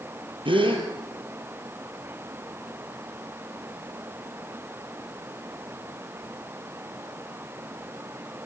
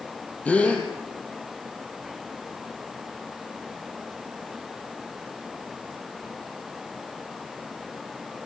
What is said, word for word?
(no speech)